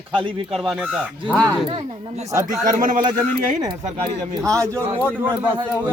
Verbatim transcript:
खाली भी करवाने का। अतिक्रमण वाला जमीन यही ना है, सरकारी जमीन। हाँ, जो रोड में बसा हुआ